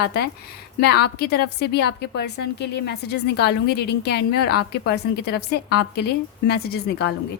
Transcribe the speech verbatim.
आता है। मैं आपकी तरफ से भी आपके पर्सन के लिए मैसेजेस निकालूंगी रीडिंग के एंड में, और आपके पर्सन की तरफ से आपके लिए मैसेजेस निकालूंगी।